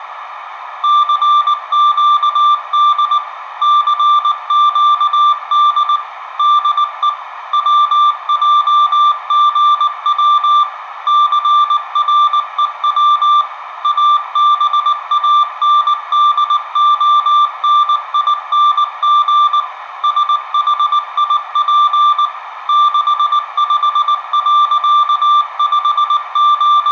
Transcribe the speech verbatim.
(no speech)